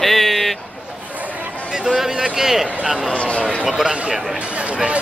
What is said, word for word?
えー、で土曜日だけあのボランティアでここで